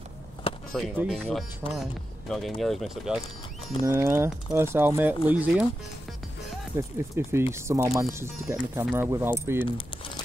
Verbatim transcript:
Pretty, you're not getting yours. Try. You're not getting yours mixed up, guys? Nah, that's our mate Lee's here. If, if, if he somehow manages to get in the camera without being